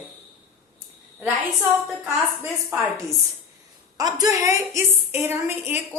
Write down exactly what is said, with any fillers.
Rise of the caste based parties. अब जो है इस एरा में एक